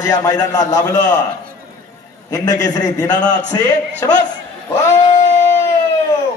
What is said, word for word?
या मैदानाला लाभलं हिंद केसरी दीनानाथ से शबास।